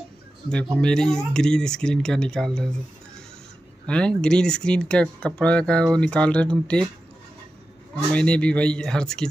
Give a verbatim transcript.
देखो मेरी green screen क्या निकाल रहे हो हैं, ग्रीन स्क्रीन का कपड़ा का वो निकाल रहे तुम टेप। मैंने भी भाई हर्ष की